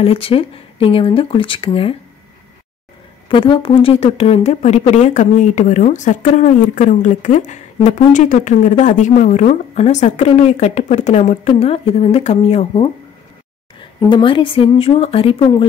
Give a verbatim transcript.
கழிச்சு நீங்கள் வந்து குளிச்சுக்குங்க. பொதுவாக பூஞ்சை தொற்று வந்து படிப்படியாக கம்மியாகிட்டு வரும். சர்க்கரை நோய் இருக்கிறவங்களுக்கு இந்த பூஞ்சை தொற்றுங்கிறது அதிகமாக வரும். ஆனால் சர்க்கரை நோயை கட்டுப்படுத்தினா மட்டும்தான் இது வந்து கம்மியாகும். இந்த மாதிரி செஞ்சும் அரிப்பு உங்களுக்கு